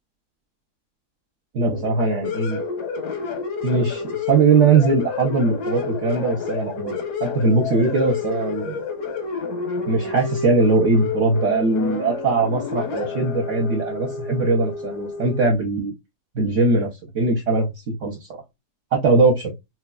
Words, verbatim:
لا بصراحة يعني مش صعب ان انا انزل احضر البطولات والكلام ده، بس انا يعني حتى في البوكس بيقول كده، بس انا مش حاسس يعني اللي هو ايه بطولات بقى ال- اطلع على مسرح واشد والحاجات دي. لا انا بس بحب الرياضه نفسها، أنا بستمتع بال... بالجيم نفسه، لاني مش حابب انافس فيه خالص الصراحه، حتى لو ده اوبشن.